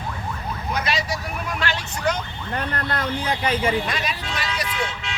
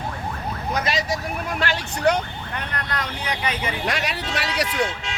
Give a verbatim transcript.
তোমার গাড়িতে কোনো মালিক ছিল? না না না, উনি একাই গাড়ি। না, গাড়ি তো মালিক ছিল।